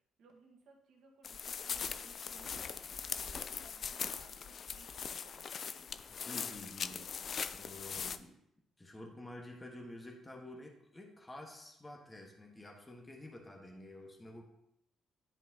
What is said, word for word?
लोग इन सब चीज़ों को किशोर कुमार जी का जो म्यूजिक था वो एक एक खास बात है इसमें कि आप सुन के ही बता देंगे, उसमें वो